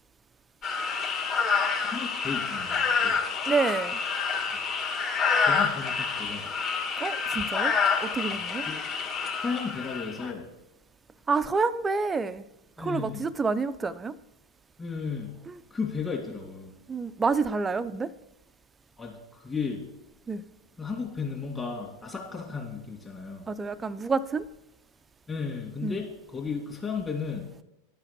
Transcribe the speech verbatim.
네. 제가 검색했어요. 어? 진짜요? 어떻게 됐나요? 서양배라고 해서 아, 서양배. 그걸로 막 네, 디저트 많이 해 먹지 않아요? 네, 그 배가 있더라고요. 음, 맛이 달라요, 근데? 아, 그게 네. 한국 배는 뭔가 아삭아삭한 느낌 있잖아요. 맞아요. 약간 무 같은? 네, 음. 근데 거기 그 서양배는